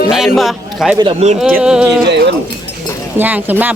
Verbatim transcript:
แม่นบ่ขายไปละหมื่นเจ็ดกี่เลยมันย่างขึ้นมา